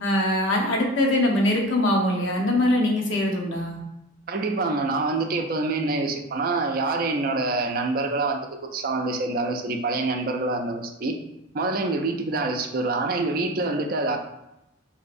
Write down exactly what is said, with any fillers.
அ அடுத்தது நம்ம நெருக்கமாவோம் இல்லையா? அந்த மாரிலாம் நீங்க செய்றது உண்டா? கண்டிப்பாங்க. நான் வந்துட்டு எப்போதுமே என்ன யோசிப்பேன்னா, யாரு என்னோட நண்பர்களா வந்துட்டு புதுசா வந்து சேர்ந்தாலும் சரி, பழைய நண்பர்களா இருந்தாலும் சரி, முதல்ல எங்க வீட்டுக்கு தான் அழைச்சுட்டு வருவேன். ஆனா எங்க வீட்ல வந்துட்டு அத